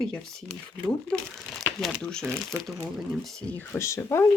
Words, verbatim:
Я всі їх люблю, я дуже з задоволенням всі їх вишиваю.